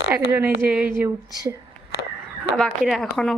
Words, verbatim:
একজন এই যে এই যে উঠছে, আর বাকিরা এখনো